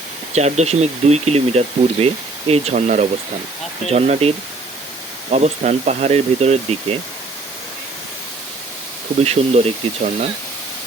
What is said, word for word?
চার দশমিক দুই কিলোমিটার পূর্বে এই ঝর্ণার অবস্থান। ঝর্ণাটির অবস্থান পাহাড়ের ভেতরের দিকে। খুবই সুন্দর একটি ঝর্ণা।